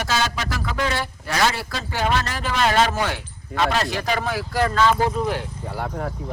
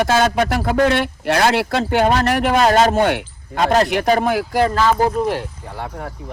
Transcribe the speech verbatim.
તારા પતંગ ખબર હે એલાડ એક જ પહેવા નહીં દેવા એલાડ મોય આપણા ખેતરમાં એક ના બોજુવે પેલા સાચી